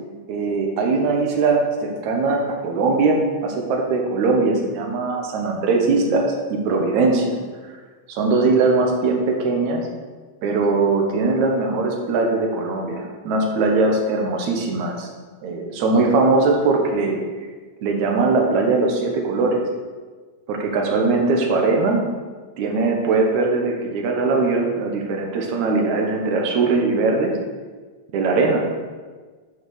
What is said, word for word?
Eh, hay una isla cercana a Colombia, hace parte de Colombia, se llama San Andrés Islas y Providencia. Son dos islas más bien pequeñas, pero tienen las mejores playas de Colombia, unas playas hermosísimas. Eh, son muy famosas porque le llaman la playa de los siete colores, porque casualmente su arena tiene, puedes ver desde que llegas al avión las diferentes tonalidades entre azules y verdes de la arena.